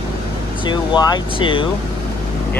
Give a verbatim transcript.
to Y two.